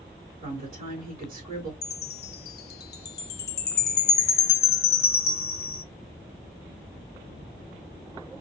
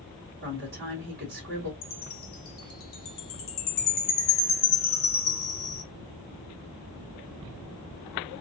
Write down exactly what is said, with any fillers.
From the time he could scribble.